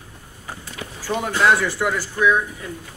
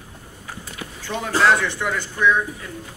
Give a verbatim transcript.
Patrolman Mazur started his career in